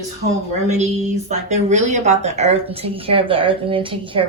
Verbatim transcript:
home remedies. Like, they're really about the earth and taking care of the earth and then taking care